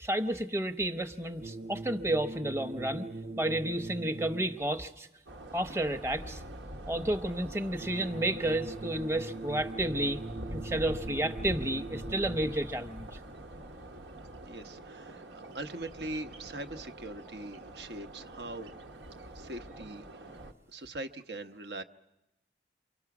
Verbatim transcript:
Cybersecurity investments often pay off in the long run by reducing recovery costs after attacks, although convincing decision makers to invest proactively instead of reactively is still a major challenge. Yes. Ultimately, cybersecurity shapes how safety society can rely